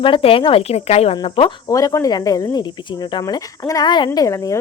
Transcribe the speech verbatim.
ഇവിടെ തേങ്ങ വലിക്ക് നിൽക്കായി വന്നപ്പോൾ ഓരെ കൊണ്ട് രണ്ട് ഇളനീര് ഇടിപ്പിച്ചിരുന്നു കേട്ടോ നമ്മൾ. അങ്ങനെ ആ രണ്ട് ഇളനീർ